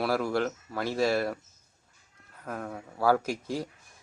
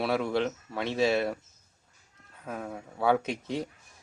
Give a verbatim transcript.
உணர்வுகள் மனித வாழ்க்கைக்கு